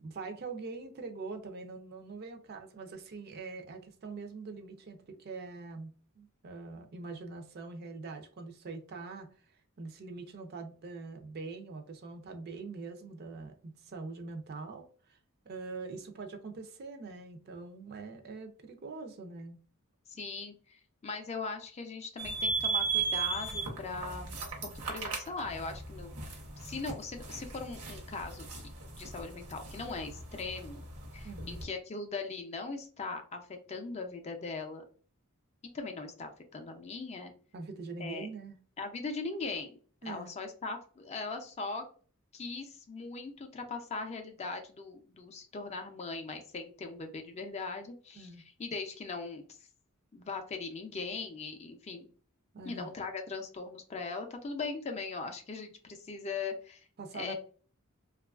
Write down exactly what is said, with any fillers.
Vai que alguém entregou também, não, não, não vem o caso, mas assim, é, é a questão mesmo do limite entre que é ah, imaginação e realidade. Quando isso aí tá, quando esse limite não tá ah, bem, ou a pessoa não tá bem mesmo da, de saúde mental, ah, isso pode acontecer, né? Então é, é perigoso, né? Sim, mas eu acho que a gente também tem que tomar cuidado para, porque, por exemplo, sei lá, eu acho que no, se, não, se, se for um, um caso de, de saúde mental que não é extremo, em Uhum. que aquilo dali não está afetando a vida dela e também não está afetando a minha, A vida de ninguém, né? é a vida de ninguém. Ela É. só está, ela só quis muito ultrapassar a realidade do, do se tornar mãe, mas sem ter um bebê de verdade. É. E desde que não vá ferir ninguém, e, enfim, e não É. traga transtornos para ela, tá tudo bem também. Eu acho que a gente precisa. Passar